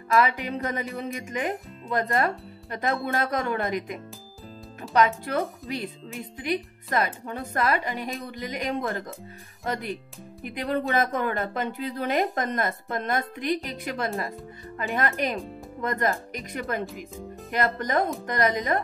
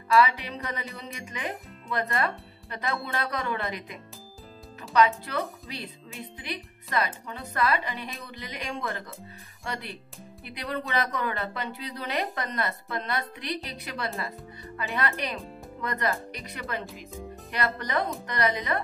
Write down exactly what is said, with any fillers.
आठ एम घन लिहून घेतले, वजा आता गुणाकार होणार इथे पाच चोक वीस, वीस त्रिक साठ, म्हणून साठ आणि हे उरलेले एम वर्ग अधिक इथे पण गुणाकार होणार पंचवीस दुणे पन्नास, पन्नास त्रिक एकशे पन्नास आणि हा एम वजा एकशे पंचवीस, हे आपलं उत्तर आलेलं